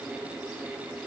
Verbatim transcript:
(no speech)